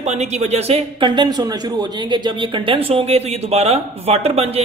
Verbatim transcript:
पानी की वजह से कंडेंस होना शुरू हो जाएंगे। जब ये कंडेंस होंगे तो ये दोबारा वाटर बन जाएंगे।